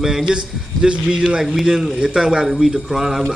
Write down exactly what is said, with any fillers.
Man, just just reading, like reading, it's time we had to read the Quran. I'm,